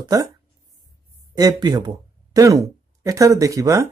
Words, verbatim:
AP हबो तेणु एठारे देखिबा